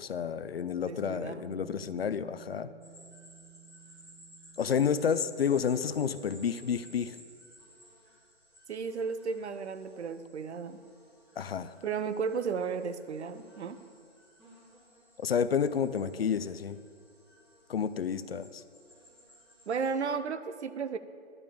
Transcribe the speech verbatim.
O sea, en el, otra, en el otro escenario, ajá. O sea, y no estás, te digo, o sea, no estás como súper big, big, big. Sí, solo estoy más grande, pero descuidada. Ajá. Pero mi cuerpo se va a ver descuidado, ¿no? O sea, depende cómo te maquilles y así. Cómo te vistas. Bueno, no, creo que sí prefiero